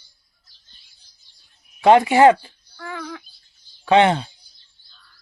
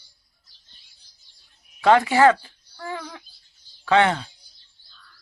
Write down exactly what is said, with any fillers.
Kaat ke hat? Kaya?